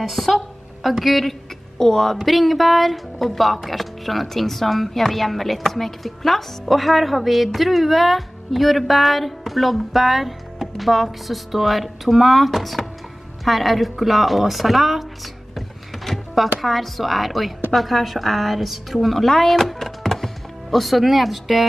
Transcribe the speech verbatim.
sopp, agurk og bringebær, og bakerst sånne ting som jeg vil gjemme litt, som jeg ikke fikk plass. Og her har vi drue, jordbær, blåbær, bak så står tomat, her er rucola og salat, bak her så er, oi, bak her så er citron og lime, og så den nederste